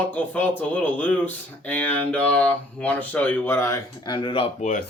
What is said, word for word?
buckle felt a little loose, and uh, want to show you what I ended up with.